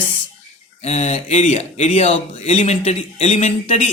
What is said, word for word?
uh, area area of elementary elementary